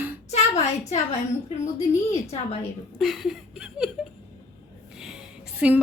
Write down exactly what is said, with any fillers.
চাবাই চাবাই মুখের মধ্যে নিয়ে চাবাই এরকম। সিম্বা